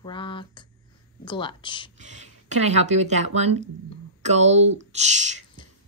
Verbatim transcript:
Rock. Glutch. Can I help you with that one? Gulch.